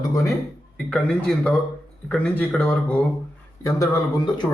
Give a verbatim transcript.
అందుకొని ఇక్కడి నుంచి ఇంత ఇక్కడి నుంచి ఇక్కడి వరకు ఎంత వెలుగు ఉందో చూడండి.